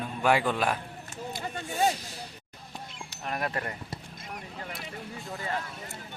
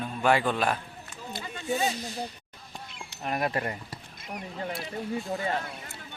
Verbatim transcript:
Vai còn là anh cái này